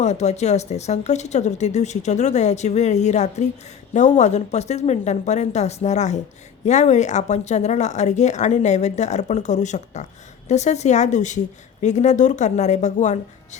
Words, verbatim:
महत्त्वाची असते. संकष्टी चतुर्थी दिवशी चंद्रोदयाची वेळ ही रात्री नऊ वाजून पस्तीस मिनिटांपर्यंत असणार आहे. यावेळी आपण चंद्राला अर्घ्य आणि नैवेद्य अर्पण करू शकता. तसेच या दिवशी विघ्न दूर करणारे भगवान